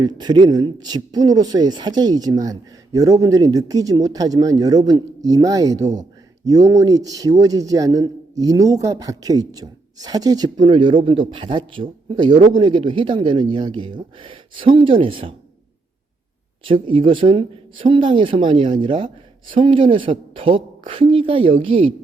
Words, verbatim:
드리는 직분으로서의 사죄이지만 여러분들이 느끼지 못하지만 여러분 이마에도 영원히 지워지지 않는 인호가 박혀 있죠. 사죄 직분을 여러분도 받았죠. 그러니까 여러분에게도 해당되는 이야기예요. 성전에서, 즉 이것은 성당에서만이 아니라 성전에서 더 큰 이가 여기에 있다.